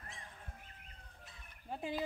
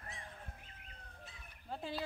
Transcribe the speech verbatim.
No ha tenido